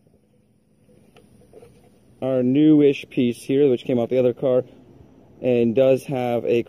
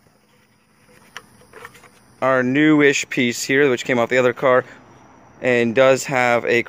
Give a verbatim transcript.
our newish piece here, which came off the other car, and does have a